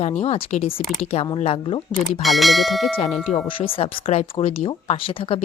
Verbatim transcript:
জানিও আজকের রেসিপিটি কেমন লাগলো। যদি ভালো লেগে থাকে চ্যানেলটি অবশ্যই সাবস্ক্রাইব করে দিও, পাশে থাকা